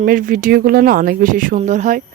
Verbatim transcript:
গ্রামের ভিডিওগুলো না অনেক বেশি সুন্দর হয়।